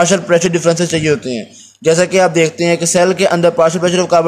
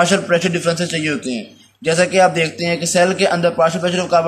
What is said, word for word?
Partial pressure differences चाहिए होते हैं। जैसा कि आप देखते हैं कि सेल के अंदर पार्शियल प्रेशर ऑफ कार्बन